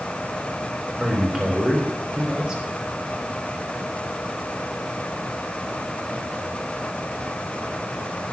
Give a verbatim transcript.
Are you tired? He asked.